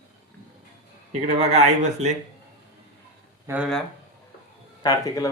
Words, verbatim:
इकडे बघा आई बसले, हे बघा कार्तिकला